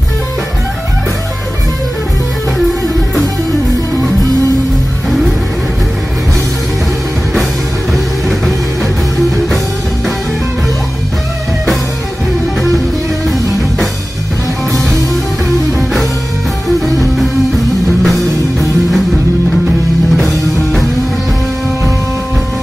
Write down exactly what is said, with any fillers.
(no speech)